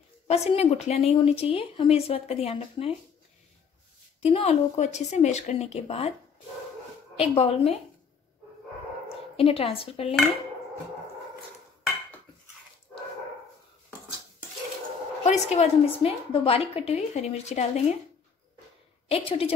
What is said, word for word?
बस इनमें गुठलियाँ नहीं होनी चाहिए, हमें इस बात का ध्यान रखना है। तीनों आलूओं को अच्छे से मैश करने के बाद एक बाउल में इन्हें ट्रांसफ़र कर लेंगे और इसके बाद हम इसमें दो बारीक कटी हुई हरी मिर्ची डाल देंगे। एक छोटी